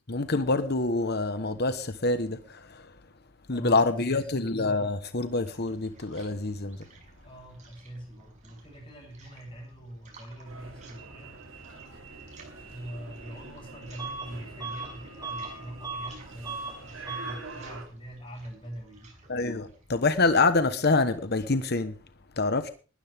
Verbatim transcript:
ممكن برضو آه، موضوع السفاري ده اللي بالعربيات الفور باي فور دي بتبقى لذيذة. اه اساسي برضه، ما كده كده الاتنين هيتعملوا غالبا في نفس الاوتيل، وبيقعدوا اصلا كمان يتخيلوا كده يحضروا حاجات آه، اكتر متعة في اللي هي القعدة البدوي دي. ايوه، طب واحنا القعدة نفسها هنبقى بايتين فين؟ متعرفش؟